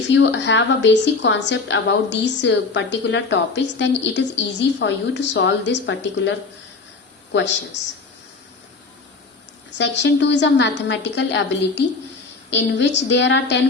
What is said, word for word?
If you have a basic concept about these uh, particular topics, then it is easy for you to solve this particular questions. Section two is a mathematical ability, in which there are ten